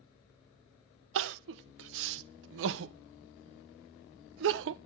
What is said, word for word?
No. No.